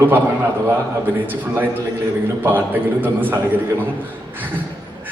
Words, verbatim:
പറഞ്ഞാൽ അഥവാ അഭിനയിച്ച് ഫുള്ളായിട്ടില്ലെങ്കിൽ ഏതെങ്കിലും പാട്ടെങ്കിലും തന്ന് സഹകരിക്കണം.